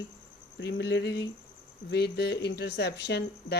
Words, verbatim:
primarily with the interception that